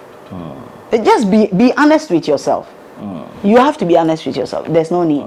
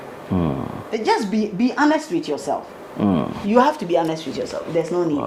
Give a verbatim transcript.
Mm. Just be, be honest with yourself. Mm. You have to be honest with yourself. There's no need.